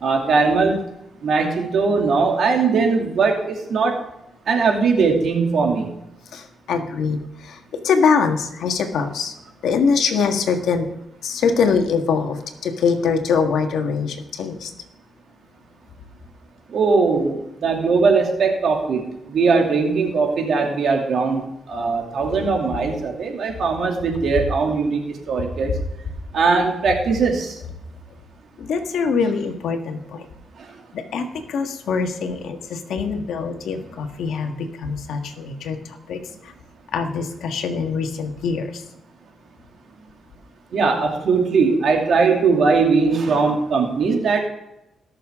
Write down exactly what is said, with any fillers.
uh, caramel mojito now and then, but it's not an everyday thing for me. Agreed. It's a balance, I suppose. The industry has certain, certainly evolved to cater to a wider range of taste. Oh, the global aspect of it. We are drinking coffee that we are ground uh, thousands of miles away by farmers with their own unique historicals and practices. That's a really important point. The ethical sourcing and sustainability of coffee have become such major topics of discussion in recent years. Yeah, absolutely. I try to buy beans from companies that